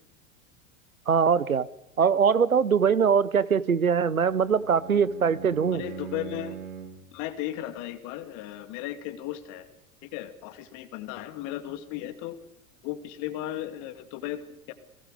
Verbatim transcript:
हाँ और क्या। और और बताओ दुबई में और क्या क्या चीजें हैं, मैं मतलब काफी एक्साइटेड हूँ। अरे दुबई में मैं देख रहा था एक बार, अ, मेरा एक दोस्त है, ठीक है, ऑफिस में एक बंदा है, मेरा दोस्त भी है, तो वो पिछले बार अ, दुबई